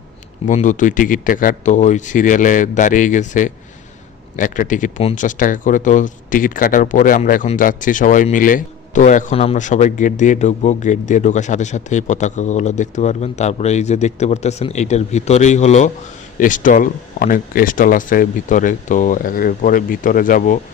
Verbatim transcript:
বন্ধু তুই টিকিটটা কাট। তো ওই সিরিয়ালে দাঁড়িয়ে গেছে, একটা টিকিট পঞ্চাশ টাকা করে। তো টিকিট কাটার পরে আমরা এখন যাচ্ছি সবাই মিলে। তো এখন আমরা সবাই গেট দিয়ে ঢুকবো। গেট দিয়ে ঢোকার সাথে সাথে এই পতাকাগুলো দেখতে পারবেন। তারপরে এই যে দেখতে পারতেছেন এইটার ভিতরেই হলো স্টল, অনেক স্টল আছে ভিতরে। তো এরপরে ভিতরে যাব।